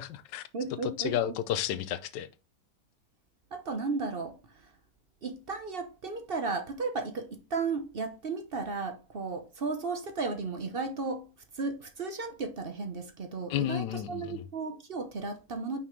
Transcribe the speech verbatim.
うん人とうんうん。違うことしてみたくて。あとなんだろう。一旦やってみたら、例えばいく一旦やってみたら、こう想像してたよりも意外と普通普通じゃんって言ったら変ですけど、うんうんうん意外とそんなにうん。こう奇をてらったもの